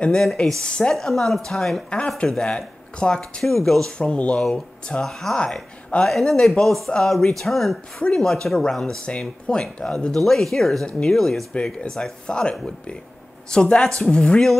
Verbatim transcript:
And then a set amount of time after that, clock two goes from low to high. Uh, and then they both uh, return pretty much at around the same point. Uh, the delay here isn't nearly as big as I thought it would be. So that's really